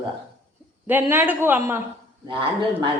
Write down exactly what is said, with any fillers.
ഇതെന്നാ എടുക്കും അമ്മ? ഞാനൊരു